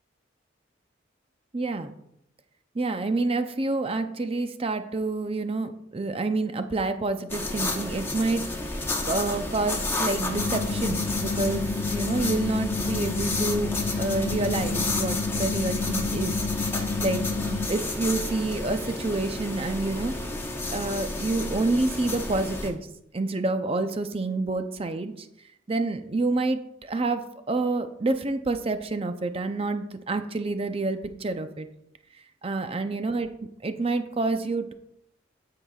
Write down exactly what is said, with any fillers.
Yeah. Yeah, I mean, if you actually start to, you know, uh, I mean, apply positive thinking, it might uh, cause like deception because, you know, you'll not be able to uh, realize what the reality is. Like, if you see a situation and, you know, uh, you only see the positives instead of also seeing both sides, then you might have a different perception of it and not actually the real picture of it. Uh, and you know it it might cause you